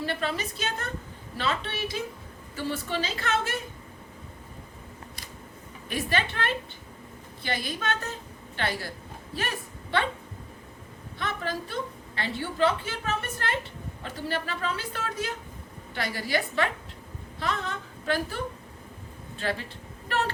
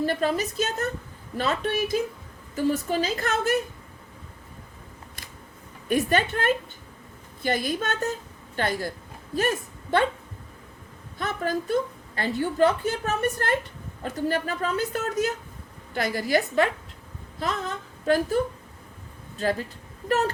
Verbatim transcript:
तुमने प्रॉमिस किया था नॉट टू ईट हिम, तुम उसको नहीं खाओगे। Is that right? क्या यही बात है? टाइगर, यस बट, हाँ परंतु, and you broke your promise right, और तुमने अपना प्रॉमिस तोड़ दिया। टाइगर, यस बट, हाँ हाँ परंतु। Rabbit, don't